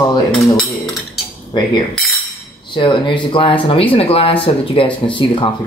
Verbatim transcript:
and then the lid right here. So, and there's the glass, and I'm using a glass so that you guys can see the coffee